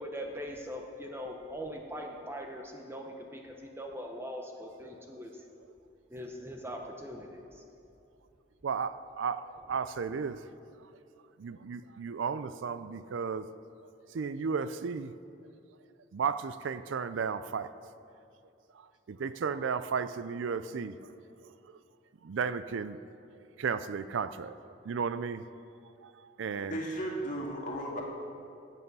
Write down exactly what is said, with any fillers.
with that base of, you know, only fighting fighters he know he could beat because he know what loss will do to his his his opportunities. Well, I, I I'll say this: you you you own to something because see in U F C, boxers can't turn down fights. If they turn down fights in the U F C, Dana can cancel their contract. You know what I mean? And they should do